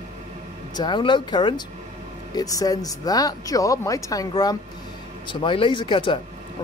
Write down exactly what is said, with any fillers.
download current, it sends that job, my tangram, to my laser cutter.